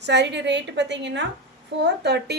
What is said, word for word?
சாரியோட ரேட் பார்த்தீங்கன்னா four thirty